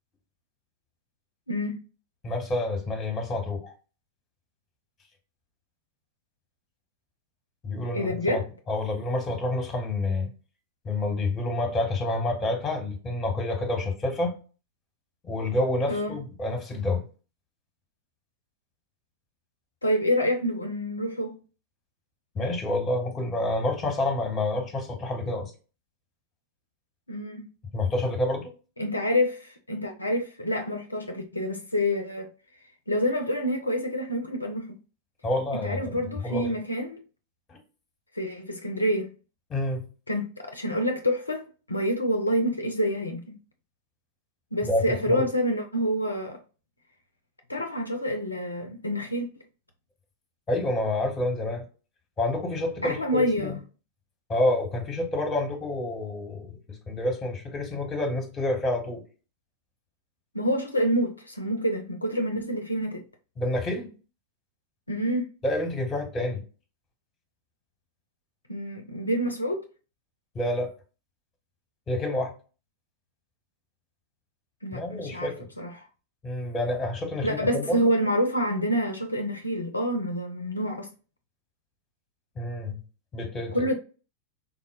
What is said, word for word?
امم. مرسى اسمها ايه، مرسى مطروح. بيقولوا ان ايه ده مرسى بجد؟ مطروح، اه والله بيقولوا مرسى مطروح نسخه من من المالديف. بيقولوا الميه بتاعتها شبه الميه بتاعتها الاتنين، نقيه كده وشفافه، والجو نفسه اه. بقى نفس الجو. طيب ايه رأيك نبقى نروحوا؟ ماشي والله، ممكن بقى. انا ما رحتش مرسى علم، ما ما رحتش مرسى مطروح قبل كده اصلا. امم. انت ما رحتش قبل كده برضه؟ انت عارف انت عارف لا ما رحتهاش قبل كده، بس آه، لو زي ما بتقول ان هي كويسة كده احنا ممكن نبقى نروحوا. اه والله انت عارف يعني برضو حلوه في جدا. مكان في في اسكندرية، امم. كانت عشان اقول لك تحفة، ميته والله ما تلاقيش زيها يمكن، ده بس اسمه قفلوها ايه؟ بسبب ان هو، تعرف عن شاطئ ال- النخيل؟ ايوه، ما عارفه ده من زمان. وعندكم في شط كده مش احلى فاكر اسمه. مية. اه، وكان في شط برضه عندكم في اسكندريه اسمه مش فاكر اسمه إيه كده، الناس بتغرق فيه على طول. ما هو شاطئ الموت سموه كده من كتر ما الناس اللي فيه ماتت. ده النخيل؟ امم. لا يا بنتي، كان في واحد تاني. أمم، بير مسعود. لا لا، هي كلمه واحده. لا لا مش مش عارفة فاكر. بصراحة. امم يعني شط النخيل لا ممنوع بس هو برضه؟ المعروف عندنا شاطئ النخيل اه ما ده ممنوع اصلا. امم بت... كله